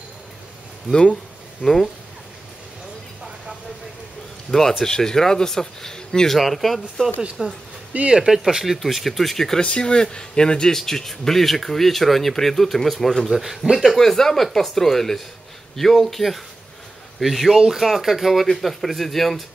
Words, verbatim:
Ну, ну. двадцать шесть градусов. Не жарко достаточно. И опять пошли тучки. Тучки красивые. Я надеюсь, чуть ближе к вечеру они придут, и мы сможем... Мы такой замок построили. Елки. Елка, как говорит наш президент.